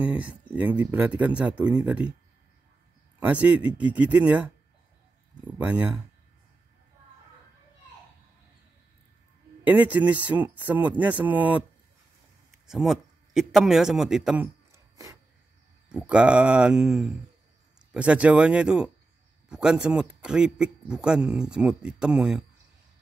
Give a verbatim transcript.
Yang diperhatikan satu ini tadi masih digigitin ya rupanya. Ini jenis semutnya semut semut hitam ya, semut hitam. Bukan, bahasa Jawanya itu bukan semut keripik, bukan semut hitam ya.